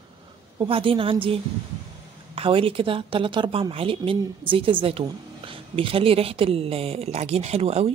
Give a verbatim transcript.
وبعدين عندي حوالي كده تلات اربع معالق من زيت الزيتون، بيخلي ريحة العجين حلوة قوي